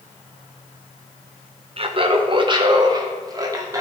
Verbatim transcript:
Better watch out.